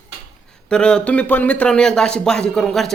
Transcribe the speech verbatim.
तर तुम्ही पण मित्रांनो एकदा अशी भाजी करून घरच्या